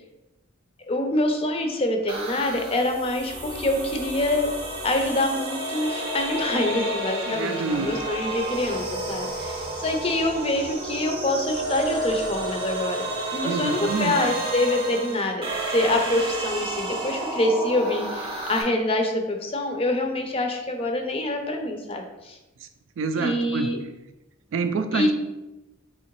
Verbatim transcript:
O meu sonho de ser veterinária era mais porque eu queria ajudar muitos animais, assim, basicamente, que é o meu Uhum. sonho de criança, sabe. Só que aí eu vejo que eu posso ajudar de outras formas agora. O meu sonho nunca foi, Uhum. ah, ser veterinária, ser a profissão em si. Depois que eu cresci, eu vi a realidade da profissão, eu realmente acho que agora nem era pra mim, sabe. Exato, mano. E É importante. e